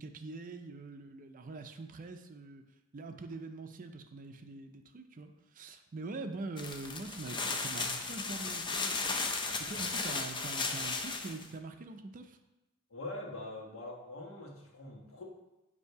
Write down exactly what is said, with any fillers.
K P I, euh, le, la relation presse, euh, là un peu d'événementiel parce qu'on avait fait des, des trucs, tu vois. Mais ouais, moi, euh, moi ça m'a ça m'a marqué dans ton taf. Ouais, bah, bon, alors, vraiment, moi, si je prends mon pro,